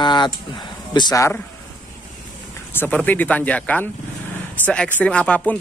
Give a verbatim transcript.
besar seperti di tanjakan. Se ekstrim apapun